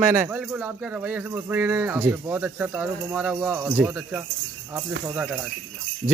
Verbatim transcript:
मैंने बिल्कुल आपके रवैये से मुतमईन है, आपसे बहुत अच्छा तारुफ हमारा हुआ और बहुत अच्छा आपने सौदा करा दिया।